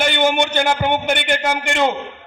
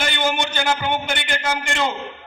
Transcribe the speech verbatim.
યુવા મોરચાના પ્રમુખ તરીકે કામ કર્યું.